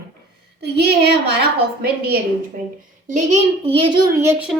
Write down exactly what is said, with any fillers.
तो ये है हमारा हॉफमैन रीअरेंजमेंट। लेकिन ये जो रिएक्शन